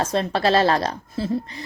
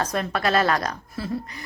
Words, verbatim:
स्वयंपाकाला लागा.